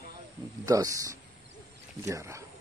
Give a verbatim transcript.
दस ग्यारह।